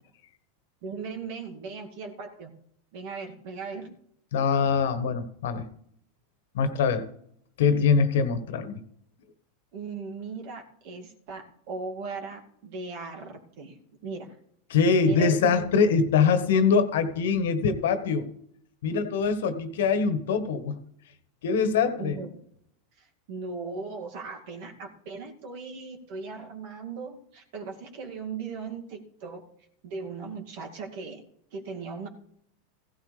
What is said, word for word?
Ven, ven, ven, ven aquí al patio. Ven a ver, ven a ver. Ah, bueno, vale. Muestra a ver. ¿Qué tienes que mostrarme? Mira esta obra de arte. Mira. ¿Qué mira desastre esto. Estás haciendo aquí en este patio? Mira todo eso, aquí que hay un topo. ¡Qué desastre! No, o sea, apenas, apenas estoy, estoy armando. Lo que pasa es que vi un video en TikTok de una muchacha que, que tenía una,